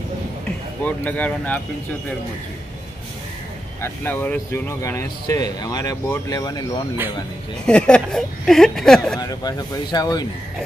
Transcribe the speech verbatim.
Board લગાડવાના આ પંચોતેરમું છે. આટલા વર્ષ જૂનો ગણેશ છે. અમારે બોર્ડ લેવાની લોન લેવાની છે. અમારે પાસે પૈસા હોય ને